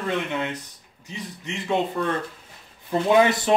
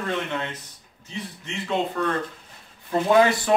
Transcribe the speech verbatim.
Really nice. These these go for, from what I saw.